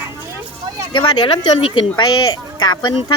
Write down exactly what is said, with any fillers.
เดี๋ยวว่าเดี๋ยวลำจนสิขึ้นไปกราบเพิ่น